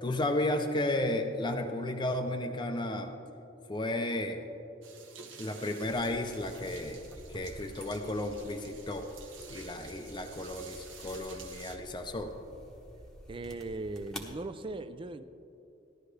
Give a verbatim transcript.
¿Tú sabías que la República Dominicana fue la primera isla que, que Cristóbal Colón visitó y la, y la coloniz, colonializó? Eh, no lo sé, yo